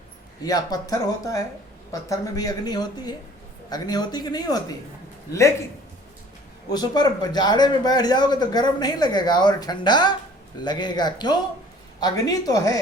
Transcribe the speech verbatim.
या पत्थर होता है, पत्थर में भी अग्नि होती है, अग्नि होती कि नहीं होती, लेकिन उस पर जाड़े में बैठ जाओगे तो गर्म नहीं लगेगा और ठंडा लगेगा। क्यों? अग्नि तो है